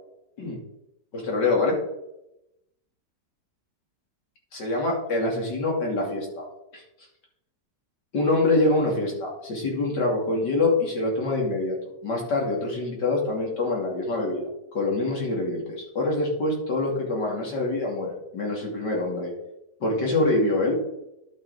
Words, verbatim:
Pues te lo leo, ¿vale? Se llama El asesino en la fiesta. Un hombre llega a una fiesta, se sirve un trago con hielo y se lo toma de inmediato. Más tarde, otros invitados también toman la misma bebida, con los mismos ingredientes. Horas después, todos los que tomaron esa bebida mueren, menos el primer hombre. ¿Por qué sobrevivió él?